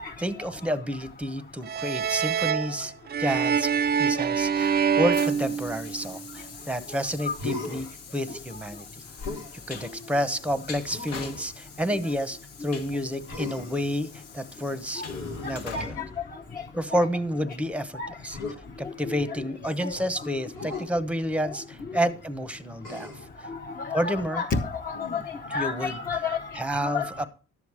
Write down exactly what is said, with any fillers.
Think of the ability to create symphonies, jazz pieces, or contemporary song that resonate deeply with humanity. You could express complex feelings and ideas through music in a way that words never could. Performing would be effortless, captivating audiences with technical brilliance and emotional depth. Furthermore, you would have a